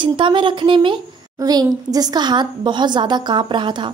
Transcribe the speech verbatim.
चिंता में रखने में विंग, जिसका हाथ बहुत ज़्यादा काँप रहा था,